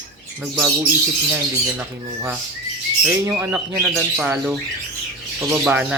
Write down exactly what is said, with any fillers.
Nagbagong isip niya, hindi niya na kinuha. Ayun yung anak niya na Dan Palo. Pababa na.